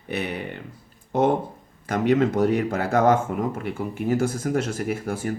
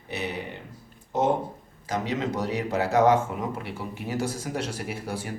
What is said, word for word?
Eh, o también me podría ir para acá abajo, ¿no? Porque con quinientos sesenta yo sé que es doscientos